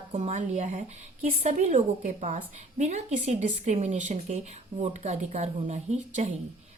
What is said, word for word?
को मान लिया है कि सभी लोगों के पास बिना किसी डिस्क्रिमिनेशन के वोट का अधिकार होना ही चाहिए।